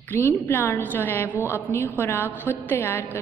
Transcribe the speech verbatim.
green plants जो है वो अपनी खुराक खुद तैयार कर